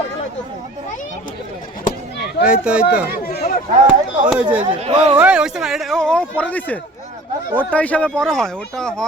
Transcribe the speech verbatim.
এই তো এই তো ওই যে ও ওই ওইটা না, এটা ও পরে দিছে, ওটা হিসাবে পরে হয়, ওটা হয়।